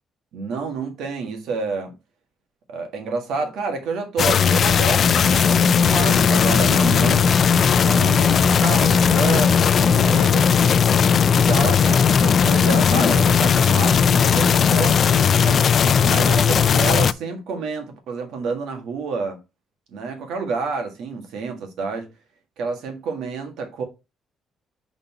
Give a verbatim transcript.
Não, não tem. Isso é, é engraçado. Cara, é que eu já tô. Ela sempre comenta, por exemplo, andando na rua, né, em qualquer lugar, assim, no centro da cidade, que ela sempre comenta